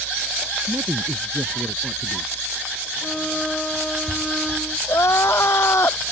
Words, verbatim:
Nothing is just what it ought to be.